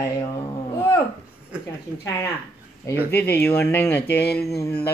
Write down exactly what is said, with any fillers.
哎呦，哦，小青菜啦。哎呦，这里有那个这。